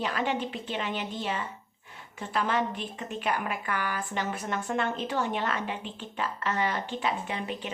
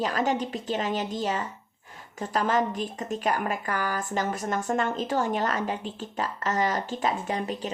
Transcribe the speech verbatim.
yang ada di pikirannya dia, terutama di ketika mereka sedang bersenang-senang, itu hanyalah ada di kita uh, kita di dalam pikiran